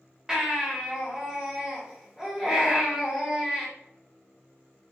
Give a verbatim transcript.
(no speech)